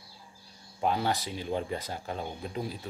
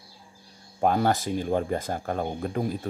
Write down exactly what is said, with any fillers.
Panas ini luar biasa. Kalau gedung itu